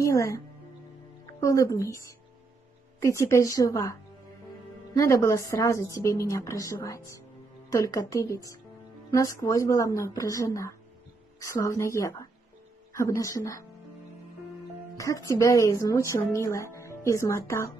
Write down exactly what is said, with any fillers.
Милая, улыбнись. Ты теперь жива. Надо было сразу тебе меня проживать. Только ты ведь насквозь была мной прожжена, словно Ева обнажена. Как тебя я измучил, милая, измотал.